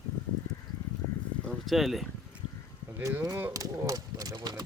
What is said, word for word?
തീർച്ചയായില്ലേ